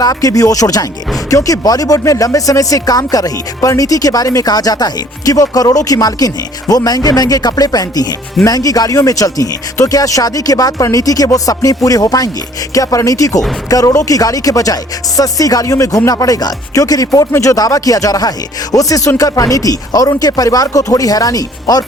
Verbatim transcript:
आपके भी होश उड़ जाएंगे, क्योंकि बॉलीवुड में लंबे समय से काम कर रही परिणीति के बारे में कहा जाता है कि वो करोड़ों की मालकिन हैं। वो महंगे महंगे कपड़े पहनती हैं, महंगी गाड़ियों में चलती हैं। तो क्या शादी के बाद परिणीति के वो सपने पूरे हो पाएंगे? क्या परिणीति को करोड़ों की गाड़ी के बजाय सस्ती गाड़ियों में घूमना पड़ेगा? क्योंकि रिपोर्ट में जो दावा किया जा रहा है उसे सुनकर परिणीति और उनके परिवार को थोड़ी हैरानी और